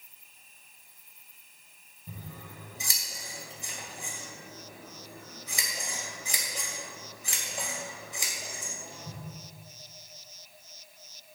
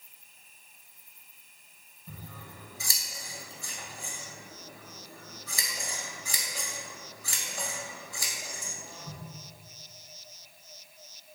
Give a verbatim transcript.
(no speech)